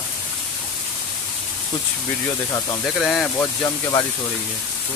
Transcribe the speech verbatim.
कुछ वीडियो दिखाता हूँ। देख रहे हैं बहुत जम के बारिश हो रही है।